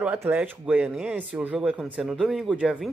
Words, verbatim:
O Atlético Goianiense, o jogo vai acontecer no domingo, dia vinte